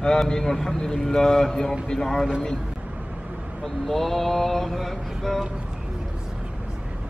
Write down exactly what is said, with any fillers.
آمين والحمد لله رب العالمين. الله أكبر.